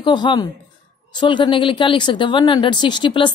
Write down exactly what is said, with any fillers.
को हम सोल्व करने के लिए क्या लिख सकते हैं, वन हंड्रेड सिक्सटी प्लस